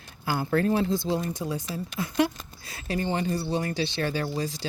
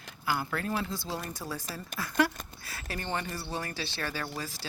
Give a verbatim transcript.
uh, for anyone who's willing to listen, anyone who's willing to share their wisdom